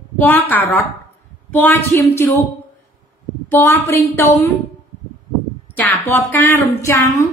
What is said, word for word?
po cà rốt po chim chuột po pring tôm chả po cá rồng trắng